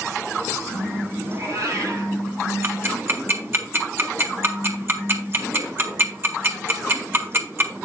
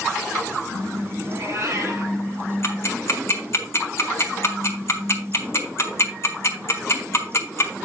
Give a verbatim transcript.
(no speech)